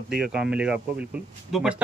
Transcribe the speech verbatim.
का काम मिलेगा आपको बिल्कुल। दुपट्टा